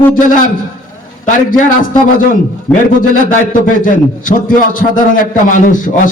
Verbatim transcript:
জেলার তারেক জিয়ার আস্থাভাজন মেহেরপুর জেলার দায়িত্ব পেয়েছেন। সত্যি অসাধারণ একটা মানুষ।